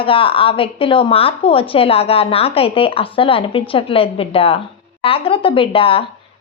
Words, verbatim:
ఆ వ్యక్తిలో మార్పు వచ్చేలాగా నాకైతే అస్సలు అనిపించట్లేదు బిడ్డ. జాగ్రత్త బిడ్డ.